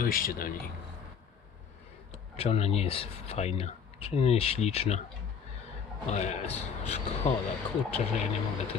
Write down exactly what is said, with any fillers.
dojście do niej. Czy ona nie jest fajna? Czy nie jest śliczna? O jest, szkoda, kurczę, że ja nie mogę tego